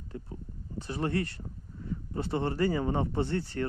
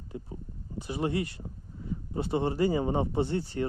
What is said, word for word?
Типу, це ж логічно. Просто гординя, вона в позиції